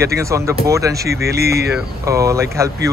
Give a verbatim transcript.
getting us on the boat, and she really uh, uh, like help you